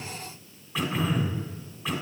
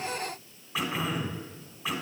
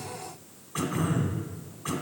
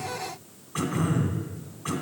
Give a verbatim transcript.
(no speech)